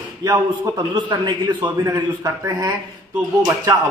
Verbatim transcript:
या उसको तंदुरुस्त करने के लिए सोयाबीन अगर यूज करते हैं तो वो बच्चा